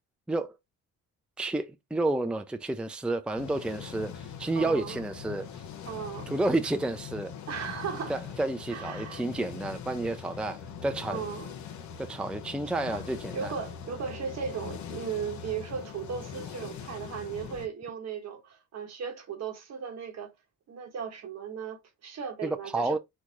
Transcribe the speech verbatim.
肉切肉呢就切成丝，反正都切成丝，青椒也切成丝，嗯，土豆也切成丝，在在一起炒也挺简单，番茄炒蛋再炒嗯，再炒一些青菜啊，最简单。如果如果是这种，嗯，比如说土豆丝这种菜的话，您会用那种，嗯，学土豆丝的那个那叫什么呢？设那备吗？就是个刨